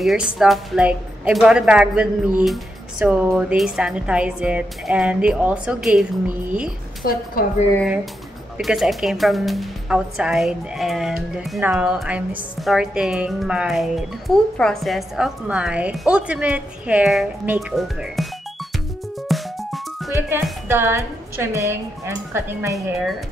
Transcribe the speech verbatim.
your stuff. Like, I brought a bag with me, so they sanitize it, and they also gave me foot cover because I came from outside, and now I'm starting my the whole process of my ultimate hair makeover. Kuya Ken's done trimming and cutting my hair.